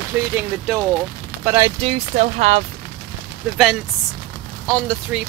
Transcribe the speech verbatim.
including the door, but I do still have the vents on the three